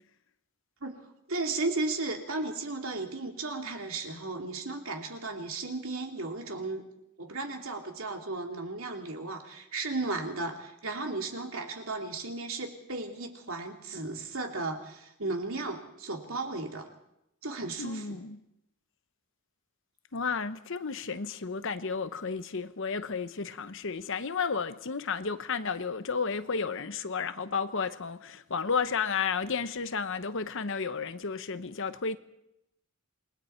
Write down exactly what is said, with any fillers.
但神奇的是，当你进入到一定状态的时候，你是能感受到你身边有一种，我不知道那叫不叫做能量流啊，是暖的，然后你是能感受到你身边是被一团紫色的能量所包围的，就很舒服。嗯，哇，这么神奇！我感觉我可以去，我也可以去尝试一下，因为我经常就看到，就周围会有人说，然后包括从网络上啊，然后电视上啊，都会看到有人就是比较推